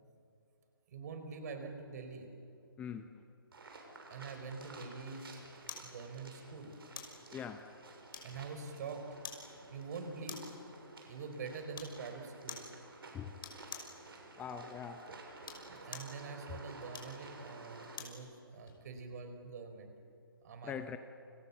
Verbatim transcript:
You won't believe I went to Delhi, Hmm. and I went to Delhi government school, Yeah. and I was shocked. You won't believe it was better than the private schools. Wow. Yeah. And then I saw the government, uh, you know, uh, Kejriwal government, Aam Right. Aadmi. Right.